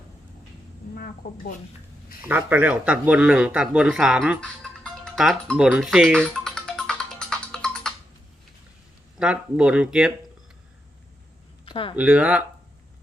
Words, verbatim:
มาครบบนตัดไปแล้วตัดบนหนึ่งตัดบนสามตัดบนสี่ตัดบนเจ็ดเหลือ